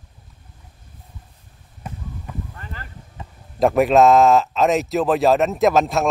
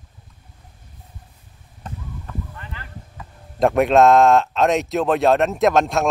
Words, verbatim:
Đặc biệt là ở đây chưa bao giờ đánh trái banh thăng